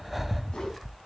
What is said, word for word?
(no speech)